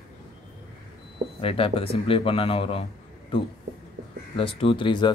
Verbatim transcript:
ரைட்டாக இப்போ இதை சிம்பிளை பண்ணால் என்ன வரும் two plus two three jar